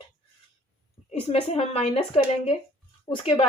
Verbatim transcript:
इसमें से हम माइनस करेंगे। उसके बाद